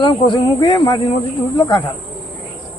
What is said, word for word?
Coaching মুখে মাটির মধ্যে উঠলো কাঁঠাল।